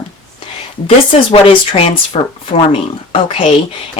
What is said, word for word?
This is what is transforming, okay?